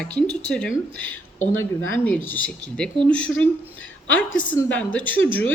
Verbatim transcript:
sakin tutarım, ona güven verici şekilde konuşurum. Arkasından da çocuğu